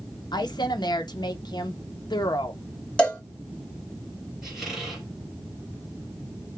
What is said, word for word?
I sent him there to make him thorough.